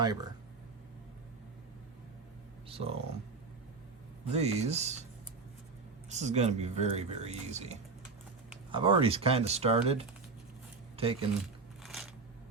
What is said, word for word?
fiber. So these, this is going to be very, very easy. I've already kind of started taking